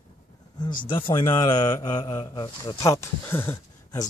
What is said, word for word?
It's definitely not a, a, a, a pup. As